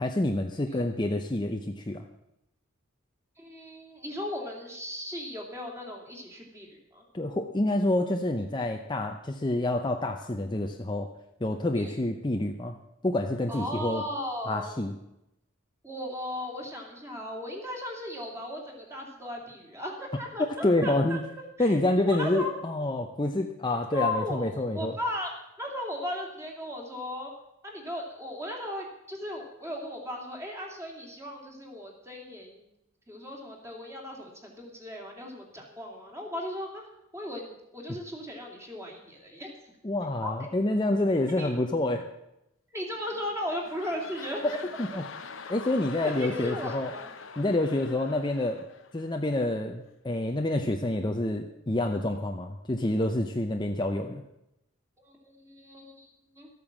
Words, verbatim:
还是你们是跟别的系的一起去啊？嗯，你说我们系有没有那种一起去毕旅吗？对，或应该说就是你在大就是要到大四的这个时候，有特别去毕旅吗？不管是跟自己系或阿哦，系。我我想一下啊，我应该算是有吧，我整个大四都在避雨啊。对哦，那你这样就变成是哦，不是啊？对啊，没错没错没我爸错。那时候我爸就直接跟我说，那、你就我我那时候就是我有问我爸说，哎啊，所以你希望就是我这一年，比如说什么德文要到什么程度之类的吗？你有什么展望吗？然后我爸就说，哈，我以为我就是出钱让你去玩一年而已。哇，哎，那这样真的也是很不错哎。你这么说，那我就不客气了。哎，所以你在留学的时候，你在留学的时候，那边的，就是那边的，哎，那边的学生也都是一样的状况吗？就其实都是去那边交友的。嗯，